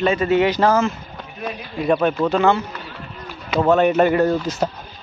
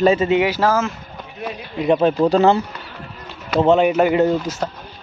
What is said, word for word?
ఇట్లయితే దిగేసినాం, ఇకపై పోతున్నాం. సో వాళ్ళ ఇట్లా వీడియో చూపిస్తా.